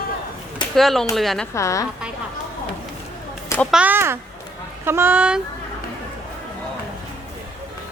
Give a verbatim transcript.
เพื่อลงเรือนะคะไปค่ะโอป้า come on